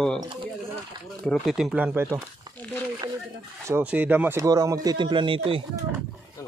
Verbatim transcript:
Pero titimplahan pa ito. So si Dama siguro ang magtitimplan nito eh.